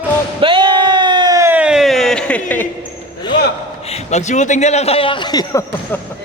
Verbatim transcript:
Bey! Mag-shooting na lang kaya kayo.